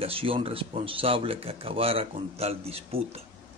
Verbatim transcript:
responsable que acabara con tal disputa.